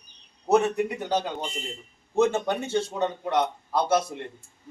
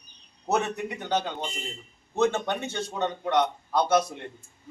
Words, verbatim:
కోరిన తిండి తినడానికి అవకాశం లేదు, కోరిన పని చేసుకోవడానికి కూడా అవకాశం లేదు.